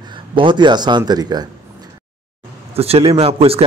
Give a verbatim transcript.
बहुत ही आसान तरीका है। तो चलिए मैं आपको इसका